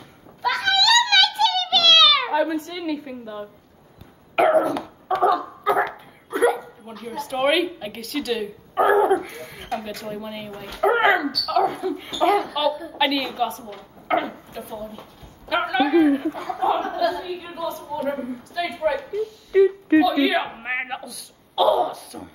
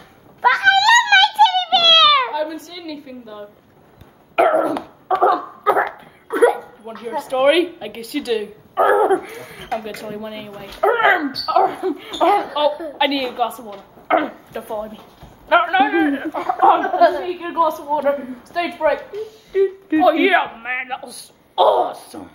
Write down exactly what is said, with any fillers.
But I love my teddy bear! I haven't seen anything though. You want to hear a story? I guess you do. I'm going to tell you one anyway. Oh, I need a glass of water. Don't follow me. No, no, no. I need a glass of water. Stage break. Oh yeah, man, that was awesome.